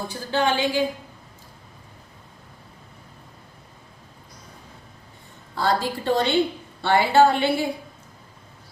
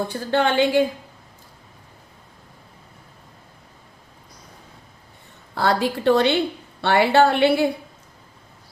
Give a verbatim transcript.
अक्षत डालेंगे। आधी कटोरी ऑयल डाल लेंगे।